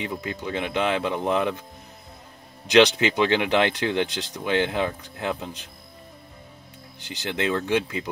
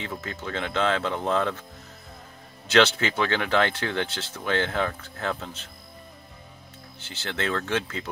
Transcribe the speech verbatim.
Evil people are going to die, but a lot of just people are going to die too. That's just the way it ha- happens. She said they were good people.